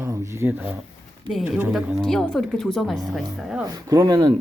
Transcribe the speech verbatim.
아, 이게 다 네, 여기다 끼워서 이렇게 조정할 아, 수가 있어요. 그러면은